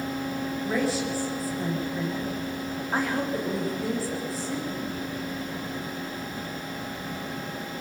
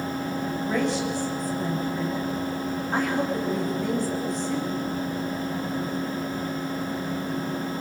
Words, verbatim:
Gracious, exclaimed Brenda. I hope that we have things that will suit